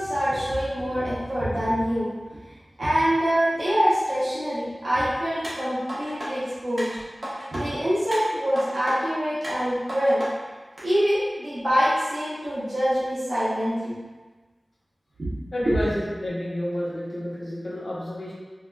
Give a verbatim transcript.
are showing more effort than you, and uh, they are stationary. I felt completely exposed. The insect was accurate and cruel. Even the bite seemed to judge me silently. And imagine blending humor with you know physical observation.